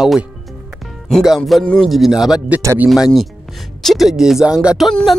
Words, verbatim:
awe nga nva nnungi bino abadde tabimanyi kitegeeza nga tonna